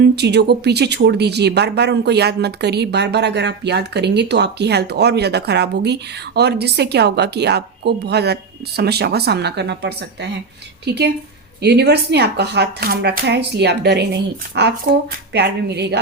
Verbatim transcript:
उन चीजों को पीछे छोड़ दीजिए, बार बार उनको याद मत करिए। बार बार अगर आप याद करेंगे तो आपकी हेल्थ और भी ज़्यादा खराब होगी और जिससे क्या होगा कि आपको बहुत ज़्यादा समस्याओं का सामना करना पड़ सकता है। ठीक है, यूनिवर्स ने आपका हाथ थाम रखा है, इसलिए आप डरे नहीं, आपको प्यार भी मिलेगा।